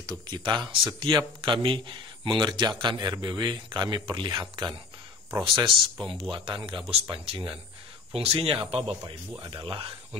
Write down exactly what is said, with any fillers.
Untuk kita, setiap kami mengerjakan R B W, kami perlihatkan proses pembuatan gabus pancingan. Fungsinya apa Bapak Ibu adalah